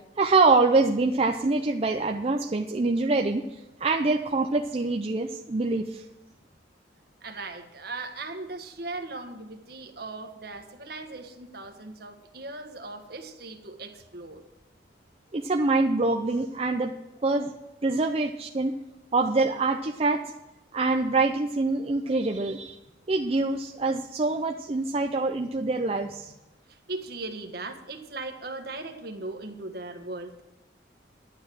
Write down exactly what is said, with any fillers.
I have always been fascinated by the advancements in engineering and their complex religious belief. Right, uh, and the sheer longevity of their civilization, thousands of years of history to explore. It's a mind-boggling, and the pers- preservation of their artifacts and writings is incredible. It gives us so much insight all into their lives. It really does. It's like a direct window into their world.